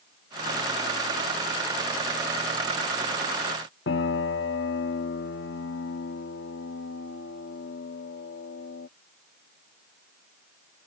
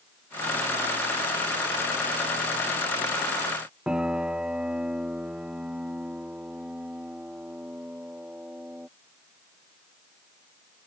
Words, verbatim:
(no speech)